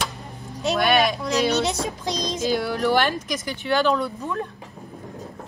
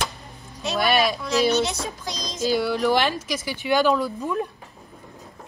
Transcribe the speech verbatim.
Et ouais, voilà, on a et mis les surprises. Et euh, Lohan, qu'est-ce que tu as dans l'autre boule?